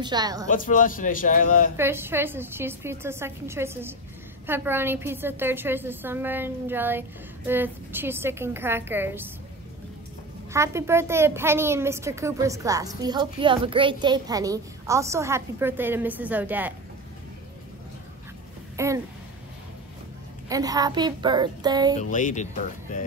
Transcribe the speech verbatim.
Shyla. What's for lunch today, Shyla? First choice is cheese pizza. Second choice is pepperoni pizza. Third choice is sunburn jelly with cheese stick and crackers. Happy birthday to Penny in Mister Cooper's class. We hope you have a great day, Penny. Also, happy birthday to Missus Odette. And, and happy birthday. Belated birthday.